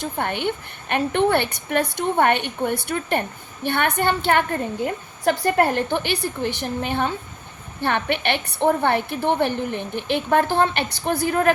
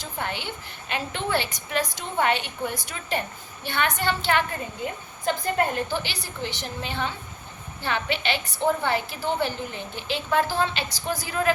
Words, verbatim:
To five and to x plus two Y equals to ten. यहाँ से हम क्या करेंगे, सबसे पहले तो इस इक्वेशन में हम यहाँ पे x और y की दो वैल्यू लेंगे। एक बार तो हम x को ज़ीरो